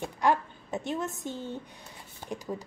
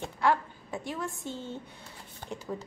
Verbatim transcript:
it up, but you will see it would